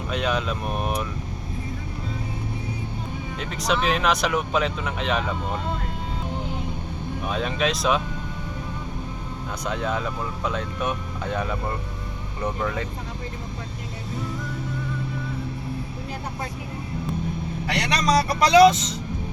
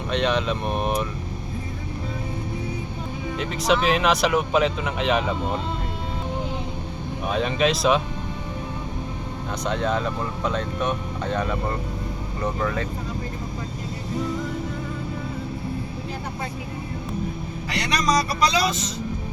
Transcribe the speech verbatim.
Ayala Mall. Ibig sabihin nasa loob pala ito ng Ayala Mall. O, ayan guys, oh. Nasa Ayala Mall pala ito. Ayala Mall Cloverleaf. Saka pwede mag-parking ngayon. Kunyata parking. Ayan na mga kapalos.